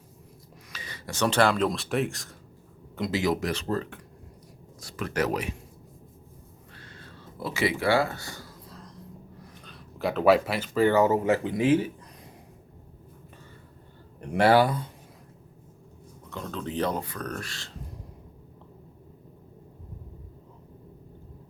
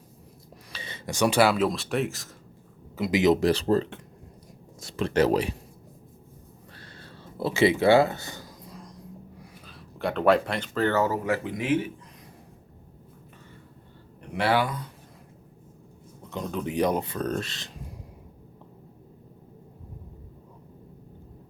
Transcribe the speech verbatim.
And sometimes your mistakes can be your best work. Let's put it that way. Okay, guys. We got the white paint spread all over like we needed. And now we're going to do the yellow first.